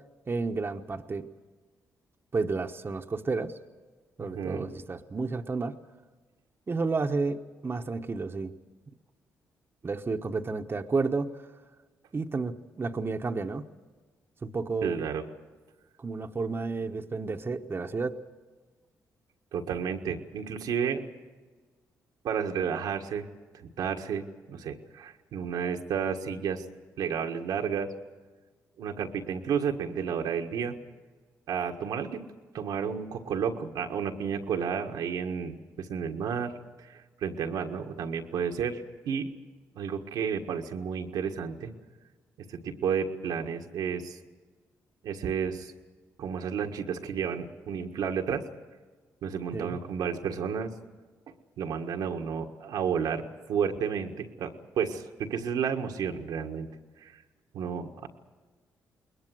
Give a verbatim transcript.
en gran parte pues, de las zonas costeras, sobre uh-huh. todo si estás muy cerca al mar, y eso lo hace más tranquilo, sí. Estoy completamente de acuerdo. Y también la comida cambia, ¿no? Es un poco sí, claro. como una forma de desprenderse de la ciudad. Totalmente. Inclusive para relajarse, sentarse, no sé, en una de estas sillas plegables largas, una carpita incluso, depende de la hora del día, a tomar algo, tomar un coco loco, a una piña colada ahí en, pues en el mar, frente al mar, ¿no? También puede ser. Y algo que me parece muy interesante, este tipo de planes es, ese es como esas lanchitas que llevan un inflable atrás, donde se monta sí. uno con varias personas, lo mandan a uno a volar fuertemente, pues creo que esa es la emoción realmente, uno